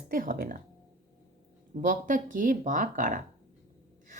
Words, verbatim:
আসতে হবে না। বক্তা কে বা কারা?